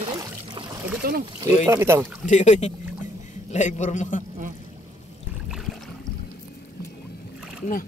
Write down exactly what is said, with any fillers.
Ito no. Ito bitaw. Di oy. Live mo. Na.